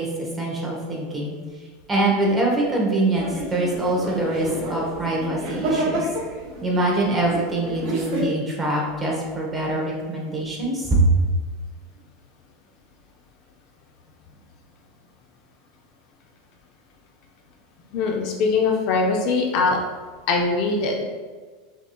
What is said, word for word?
is essential thinking. And with every convenience, there is also the risk of privacy issues. Imagine everything you do being tracked just for better recommendations. Hmm, speaking of privacy, I'll, I read